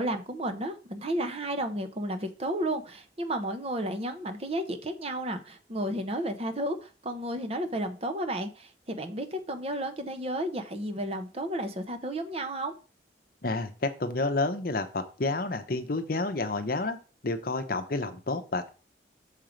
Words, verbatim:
Làm của mình á, mình thấy là hai đồng nghiệp cùng làm việc tốt luôn, nhưng mà mỗi người lại nhấn mạnh cái giá trị khác nhau nè. Người thì nói về tha thứ, còn người thì nói về lòng tốt á bạn. Thì bạn biết các tôn giáo lớn trên thế giới dạy gì về lòng tốt với lại sự tha thứ giống nhau không? À, các tôn giáo lớn như là Phật giáo nè, Thiên Chúa giáo và Hồi giáo đó đều coi trọng cái lòng tốt và